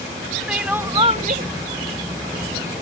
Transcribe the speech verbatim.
They don't love me.